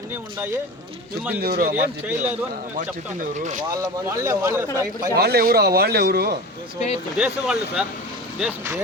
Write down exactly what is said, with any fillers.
అన్నీ ఉన్నాయి. మిమ్మల్ని ఏం చేయలేరు చెప్పింది ఎవరు? వాళ్ళే వాళ్ళే ఎవరు? వాళ్ళే ఎవరు? దేశం వాళ్ళు సార్. దేశం